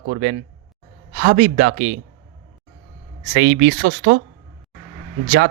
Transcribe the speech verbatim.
করবেন হাবিবদাকে, সেই বিশ্বস্ত জাত